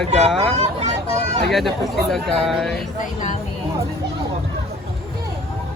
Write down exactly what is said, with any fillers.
Ayan na po sila guys.